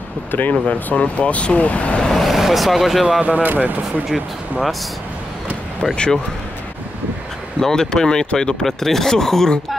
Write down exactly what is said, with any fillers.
o treino, velho. Só não posso passar água gelada, né, velho? Tô fudido. Mas partiu. Dá um depoimento aí do pré-treino do Kuro.